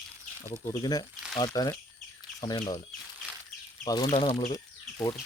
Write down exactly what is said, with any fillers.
അപ്പോൾ കൊതുകിനെ ആട്ടാൻ സമയം ഉണ്ടാവില്ല. അപ്പോൾ അതുകൊണ്ടാണ് നമ്മളിത് പൗഡർ